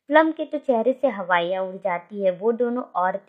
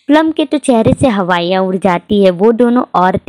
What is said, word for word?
Plum के तो चेहरे से हवाइयाँ उड़ जाती है। वो दोनों औरतें